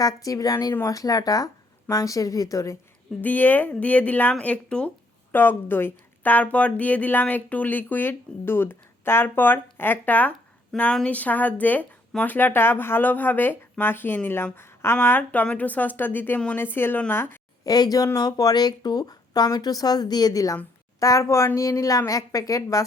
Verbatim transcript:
কাচ্চি বিরিয়ানির মশলাটা মাংসের ভিতরে দিয়ে দিয়ে দিলাম একটু টক দই, তারপর দিয়ে দিলাম একটু লিকুইড দুধ, তারপর একটা নাড়ুনির সাহায্যে মশলাটা ভালোভাবে মাখিয়ে নিলাম। আমার টমেটো সসটা দিতে মনে ছিল না, এই জন্য পরে একটু টমেটো সস দিয়ে দিলাম। তারপর নিয়ে নিলাম এক প্যাকেট